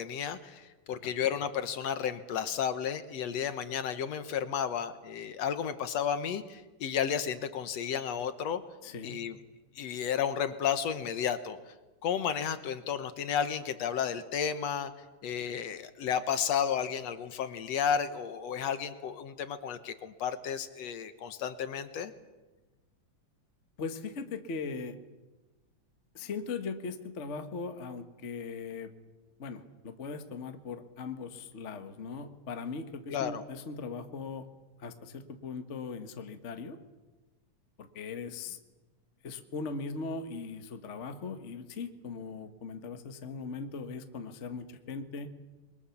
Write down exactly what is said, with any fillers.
tenía, porque yo era una persona reemplazable y el día de mañana yo me enfermaba, eh, algo me pasaba a mí y ya al día siguiente conseguían a otro Sí. y, y era un reemplazo inmediato. ¿Cómo manejas tu entorno? ¿Tiene alguien que te habla del tema? Eh, ¿le ha pasado a alguien, algún familiar? ¿O, o es alguien, co- un tema con el que compartes eh, constantemente? Pues fíjate que siento yo que este trabajo, aunque, bueno, lo puedes tomar por ambos lados, ¿no? Para mí creo que es un, Claro, es un trabajo hasta cierto punto en solitario, porque eres, es uno mismo y su trabajo. Y sí, como comentabas hace un momento, es conocer mucha gente,